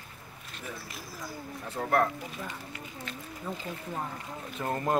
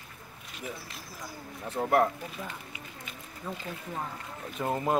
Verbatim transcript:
Yeah. That's all about. Não conto a.